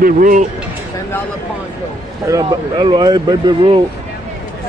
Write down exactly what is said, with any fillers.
Baby Ruth. ten dollar poncho. That's right, baby Ruth.